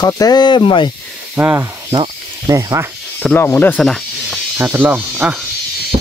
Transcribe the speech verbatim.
เขาเต็มไว้อ่าเนาะนี่มาทดลองหมดเด้อสินะอ่าทดลองอ่ะ